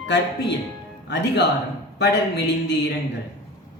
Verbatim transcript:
கற்பியல் அதிகாரம் படர் மெலிந்து இரங்கல்.